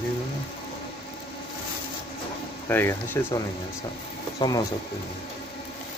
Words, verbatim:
There you go, she's only here, so it's almost open.